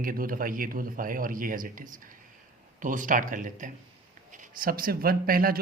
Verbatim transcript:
ये दो दफ़ा ये दो दफ़ा है और ये एज इट इज़। तो स्टार्ट कर लेते हैं। सबसे वन पहला जो